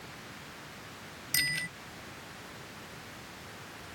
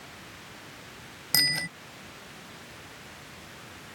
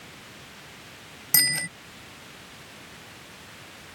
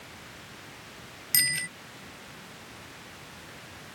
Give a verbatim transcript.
(no speech)